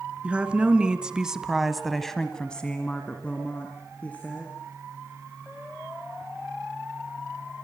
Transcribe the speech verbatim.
You have no need to be surprised that I shrink from seeing Margaret Wilmot, he said.